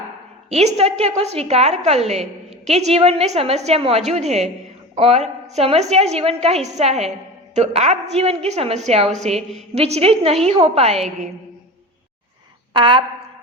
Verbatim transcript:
इस तथ्य को स्वीकार कर ले कि जीवन में समस्या मौजूद है और समस्या जीवन का हिस्सा है, तो आप जीवन की समस्याओं से विचलित नहीं हो पाएंगे। आप